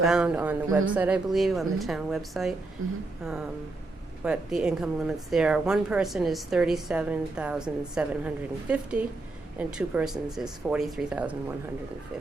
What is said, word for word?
found on the mm-hmm. website, I believe, on mm-hmm. the town website. Mm-hmm. um, but the income limits there, one person is thirty-seven thousand seven hundred fifty, and two persons is forty-three thousand one hundred fifty.